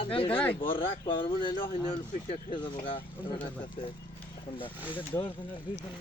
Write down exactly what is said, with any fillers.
ভর রাখবো আমার মনে হয় না ফিক্সড হয়ে যাবো গা।